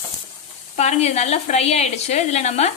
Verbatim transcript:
பாருங்க இது நல்லா ஃப்ரை ஆயிடுச்சு. இதுல நம்ம